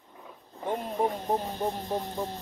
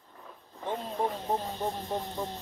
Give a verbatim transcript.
Boom, boom, boom, boom, boom, boom.